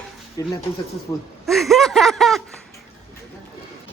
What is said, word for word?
Kidnapping successful.